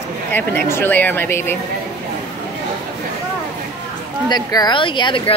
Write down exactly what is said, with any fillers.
I have an extra layer on my baby. The girl? Yeah, the girl.